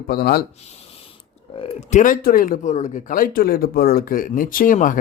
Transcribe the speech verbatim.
இருப்பதனால் திரைத்துறையில் இருப்பவர்களுக்கு, கலைத்துறையில் இருப்பவர்களுக்கு நிச்சயமாக